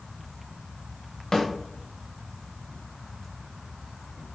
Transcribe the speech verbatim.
(no speech)